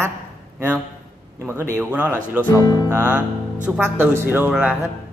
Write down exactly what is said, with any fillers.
nghe không? Nhưng mà cái điệu của nó là xì lô sột đó, xuất phát từ xì lô ra hết.